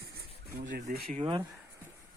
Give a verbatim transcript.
मुझे देशी गुआर